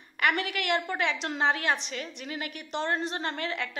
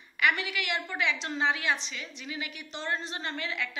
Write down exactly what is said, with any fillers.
America এয়ারপোর্টে একজন নারী আছে যিনি নাকি টরেনজো নামের একটা